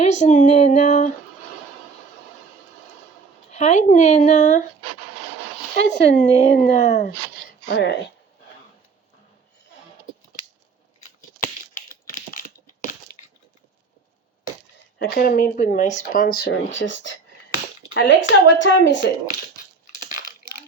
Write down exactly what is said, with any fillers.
There's Nana. Hi, Nana. That's a Nana. All right. I gotta meet with my sponsor. Just Alexa, what time is it?